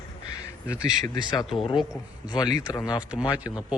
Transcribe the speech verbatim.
дві тисячі десятого року, два літра на автоматі, на